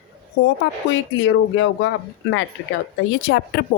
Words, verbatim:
Hope आपको ये clear हो गया होगा अब मैटर क्या होता है। ये चैप्टर